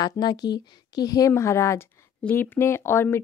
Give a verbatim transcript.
प्रार्थना की कि हे महाराज, लीपने और